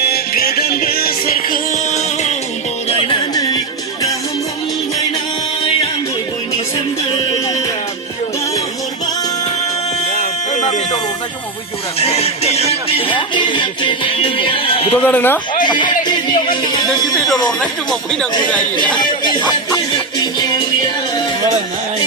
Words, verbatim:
Betul kan, na? Dan kita dorong naik cuma pinang kuda ini.